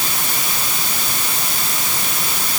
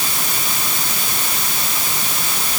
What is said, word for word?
(no speech)